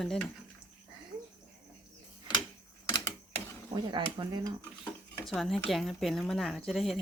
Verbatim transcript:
คนเล่นโอ้ยอยากอายคนเล่นเนาะสอนให้แกงกันเป็นแล้วมะนาวจะได้เห็น